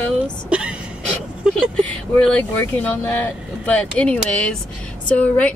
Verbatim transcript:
We're like working on that, but anyways, so right